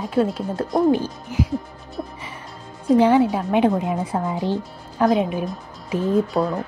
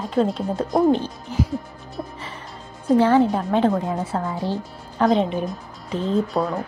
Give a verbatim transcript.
ബാക്കിൽ നിൽക്കുന്നത് ഉണ്ണി. സോ ഞാൻ എൻ്റെ അമ്മയുടെ കൂടെയാണ് സവാരി. അവർ രണ്ടുപേരും ദേ പോണു.